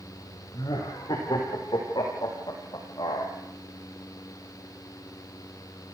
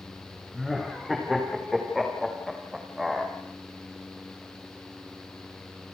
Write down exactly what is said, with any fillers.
(no speech)